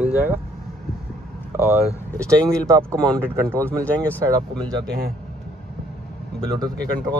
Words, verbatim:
मिल जाएगा। और steering wheel पे आपको माउंटेड कंट्रोल्स मिल जाएंगे। इस साइड आपको मिल जाते हैं ब्लूटूथ के कंट्रोल।